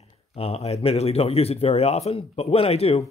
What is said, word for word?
Uh, I admittedly don't use it very often, but when I do,